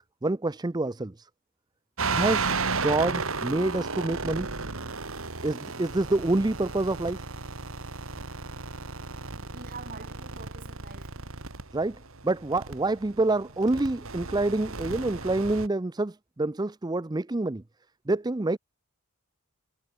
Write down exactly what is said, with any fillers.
One question to ourselves: has God made us to make money? Is, is this the only purpose of life? We have multiple purposes in life. Right? But why, why people are only inclining, uh, you know, inclining themselves themselves towards making money? They think make